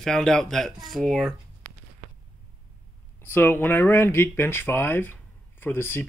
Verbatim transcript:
found out that for... So when I ran Geekbench five for the C